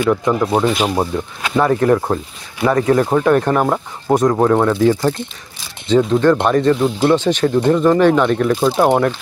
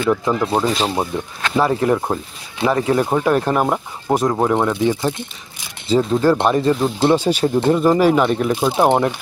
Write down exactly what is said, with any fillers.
অত্যন্ত প্রোটিন সমৃদ্ধ নারিকেলের খোল নারিকেলের খোলটাও এখানে আমরা প্রচুর পরিমাণে দিয়ে থাকি। যে দুধের ভারী যে দুধগুলো আছে সেই দুধের জন্য এই নারিকেলের খোলটা অনেক